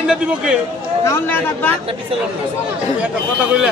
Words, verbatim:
দিব কে? কথা কইলে